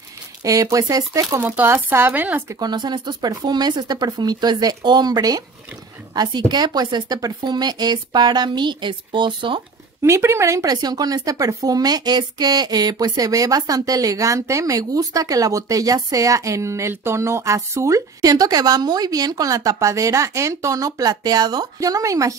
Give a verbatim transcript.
Eh, pues este, como todas saben, las que conocen estos perfumes, este perfumito es de hombre. Así que pues este perfume es para mi esposo. Mi primera impresión con este perfume es que eh, pues se ve bastante elegante. Me gusta que la botella sea en el tono azul. Siento que va muy bien con la tapadera en tono plateado. Yo no me imagino